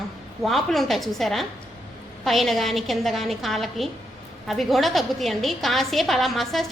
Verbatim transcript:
వాపులు ఉంటాయి చూసారా, పైన కానీ కింద కానీ కాళ్ళకి, అవి కూడా తగ్గుతాయండి. కాసేపు అలా మసాజ్